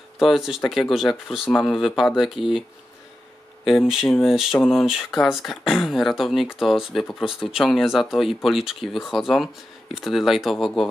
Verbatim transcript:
To jest coś takiego, że jak po prostu mamy wypadek i musimy ściągnąć kask, ratownik to sobie po prostu ciągnie za to i policzki wychodzą i wtedy lightowo głowa